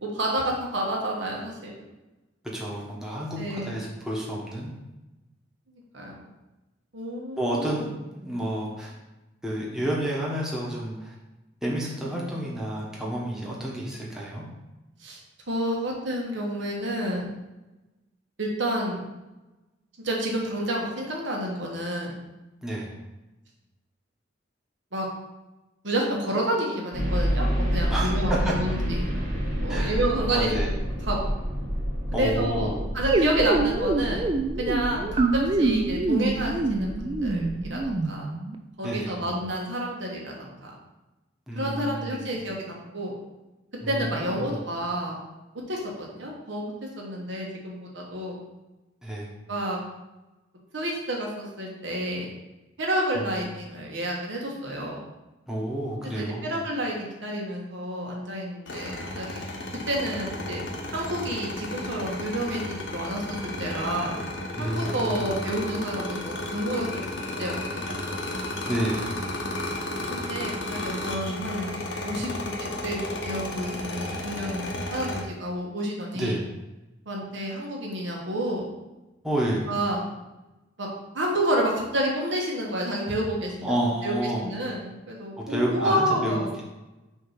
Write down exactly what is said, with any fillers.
뭐 바다 같은 바다잖아요 사실. 그쵸. 뭔가 한국 네. 바다에서 볼 수 없는 그니까요. 뭐 어떤 오. 뭐 그 유럽 여행하면서 좀 재밌었던 활동이나 경험이 어떤 게 있을까요? 저 같은 경우에는 일단 진짜 지금 당장 막 생각나는 거는 네. 막 무작정 걸어 다니기만 했거든요. 뭐 그냥 유명한 관광지 뭐 유명한 아 관광지 네. 가고. 그래서 어. 가장 기억에 남는 거는 그냥 가끔씩 이제 동행하시는 분들이라든가 거기서 네네. 만난 사람들이라든가 그런 음. 사람들이 확실히 기억에 남고 그때는 막 음. 영어도 막 못했었거든요. 더 못했었는데 지금보다도 네. 막 그 스위스 갔었을 때 패러글라이딩을 예약을 해 줬어요. 오 그래서 이제 그래요? 패러글라이딩 기다리면서 앉아 있는데 갑자기 그때는 이제 한국이 지금처럼 유명해지지도 않았었을 때라 음. 한국어 배우는 사람도 그렇고 중국어도 그렇고 그때였거든요. 네. 근데 갑자기 어떤 한 오십 대, 육 대 되어 보이는 분명 할아버지가 오 네. 오시더니 저한테 한국인이냐고 어 예. 막 막 한국어를 막 갑자기 뽐내시는 거예요, 자기 배우고 계시는 배우고 어. 계시는. 그래서 어 배우 아 한참 "우와." 배우고 계